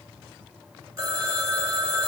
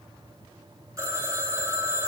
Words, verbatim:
(no speech)